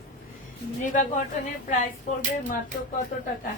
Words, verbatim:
রিবা কটনের প্রাইস পড়বে মাত্র কত টাকা?